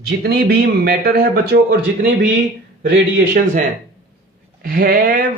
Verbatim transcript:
जितनी भी मैटर है बच्चों और जितनी भी रेडिएशंस हैं हैव